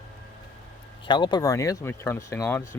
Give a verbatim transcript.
caliper verniers. Let me turn this thing on. This